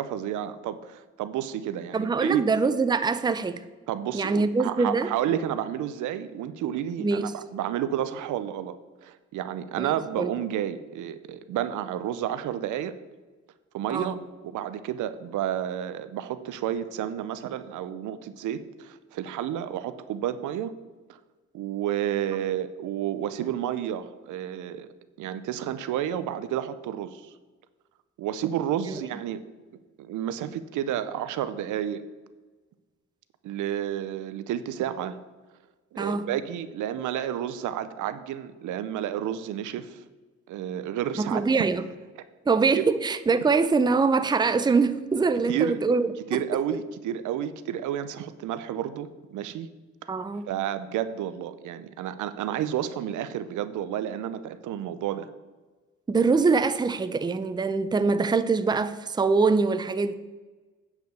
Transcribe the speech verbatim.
فظيعه. طب طب بصي كده طب يعني هقول لك قولي ده لي. الرز ده اسهل حاجه. طب بصي يعني الرز ده هقول لك انا بعمله ازاي وانتي قولي لي انا ماشي. ب- بعمله كده صح ولا غلط. يعني انا ماشي قول. بقوم جاي إيه، بنقع الرز عشر دقايق في ميه، اه وبعد كده ب- بحط شويه سمنه مثلا او نقطه زيت في الحله، واحط كوبايه ميه و... و- واسيب الميه إيه، يعني تسخن شويه، وبعد كده احط الرز واسيب الرز جميل. يعني مسافه كده عشر دقايق ل... لتلت ساعه. آه، اه باجي لا اما الاقي الرز عج- عجن، لا اما الاقي الرز نشف. آه، غير ما ساعات طبيعي اه طبيعي. كتير ده كويس ان هو ما اتحرقش من المنظر اللي انت كتير بتقوله. كتير قوي كتير قوي كتير قوي انسى احط ملح برضه ماشي. اه فبجد والله يعني انا انا انا عايز وصفه من الاخر بجد والله، لان انا تعبت من الموضوع ده. ده الرز ده اسهل حاجه يعني. ده انت ما دخلتش بقى في صواني والحاجات دي.